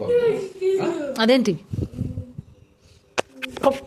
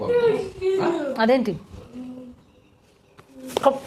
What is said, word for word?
అదేంటి